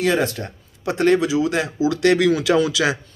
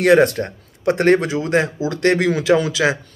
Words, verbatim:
Nearest है, पतले वजूद हैं, उड़ते भी ऊंचा ऊंचा है।